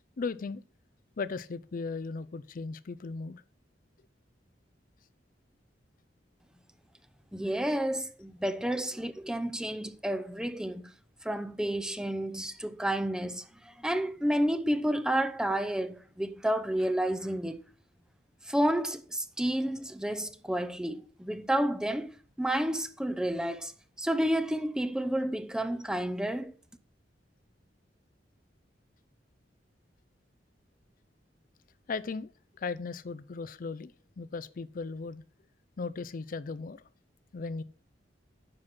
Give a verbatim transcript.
Do you think better sleep, uh, you know, could change people mood? Yes, better sleep can change everything from patience to kindness, and many people are tired without realizing it. Phones steal rest quietly. Without them, minds could relax. So, do you think people will become kinder? I think kindness would grow slowly because people would notice each other more. When you